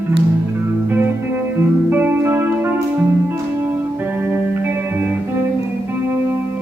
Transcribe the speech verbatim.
(no speech)